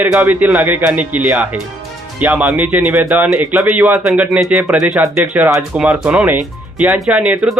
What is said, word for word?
खैरगाव येथील नागरिकांनी केली आहे। या मागणीचे निवेदन एकलव्य युवा संघटनेचे प्रदेशाध्यक्ष राजकुमार सोनवणे यांच्या नेतृत्वात